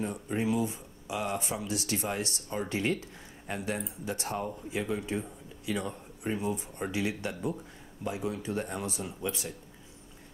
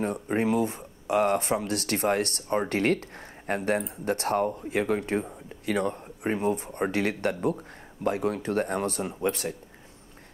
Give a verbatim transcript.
you know, remove uh, from this device or delete, and then that's how you're going to you know remove or delete that book, by going to the Amazon website.